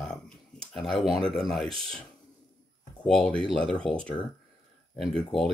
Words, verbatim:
Um, and I wanted a nice quality leather holster and good quality